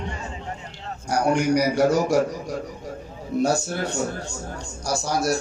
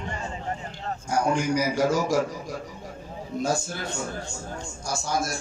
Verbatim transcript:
उन्हीं में गड़ो कर न सिर्फ असांजे